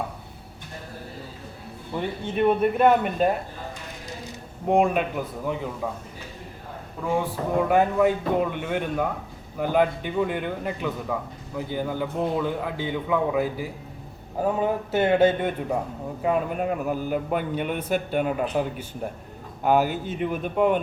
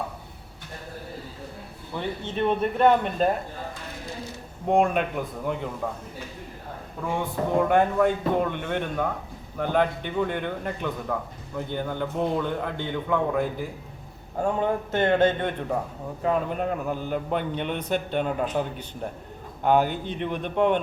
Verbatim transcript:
ഒരു ഇരുപത് ഗ്രാമിൻ്റെ gold necklace നോക്കിയോളൂ. Rose gold and white ഗോൾഡിൽ വരുന്ന നല്ല അടിപൊളി ഒരു നെക്ലസ് കേട്ടോ. നോക്കിയാൽ നല്ല ബോള് അടിയിൽ ഫ്ലവറായിട്ട് അത് നമ്മൾ തേർഡായിട്ട് വെച്ചുട്ടാ. കാണുമ്പോൾ തന്നെ കാണാം നല്ല ഭംഗിയുള്ള ഒരു സെറ്റാണ് കേട്ടോ ടർക്കിഷിൻ്റെ. ആകെ ഇരുപത് പവൻ